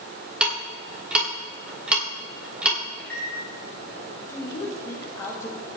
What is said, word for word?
To use it as a